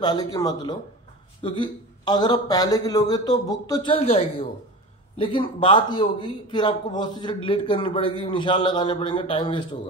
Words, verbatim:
पहले की मत लो, क्योंकि अगर आप पहले की लोगे तो बुक तो चल जाएगी वो, लेकिन बात ये होगी फिर आपको बहुत सी चीज़ें डिलीट करनी पड़ेगी, निशान लगाने पड़ेंगे, टाइम वेस्ट होगा।